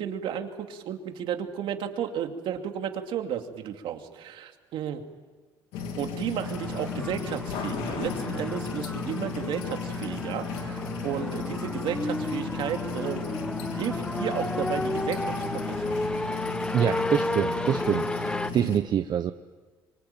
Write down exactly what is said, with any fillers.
du dir anguckst und mit jeder Dokumentation, äh, Dokumentation das, die du schaust. Und die machen dich auch gesellschaftsfähig. Letzten Endes wirst du immer gesellschaftsfähiger. Und diese Gesellschaftsfähigkeit äh, hilft dir auch dabei, die Gesellschaft zu verbessern. Ja, das stimmt, das stimmt. Definitiv. Also